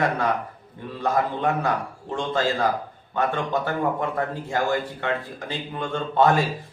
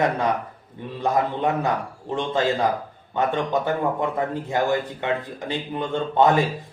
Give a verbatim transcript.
लहान मुलांना उडवता येणार. मात्र पतंग वापरताना घ्यावयाची काळजी, अनेक मुलं जर पाहिले